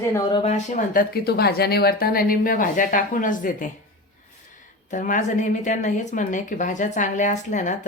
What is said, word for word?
नवरोबा असे म्हणतात की तू भाज्या निवडताना निम्म्या भाज्या टाकूनच देते, तर माझं नेहमी त्यांना हेच म्हणणं आहे की भाज्या चांगल्या असल्या ना